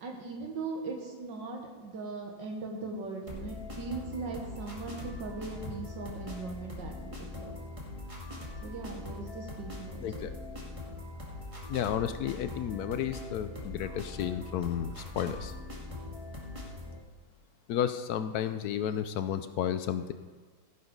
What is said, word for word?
And even though it's not the end of the world, you know, it feels like someone took away a piece of enjoyment that we deserve. So yeah, I was just thinking of this. Exactly. Yeah, honestly, I think memory is the greatest shield from spoilers. Because sometimes, even if someone spoils something,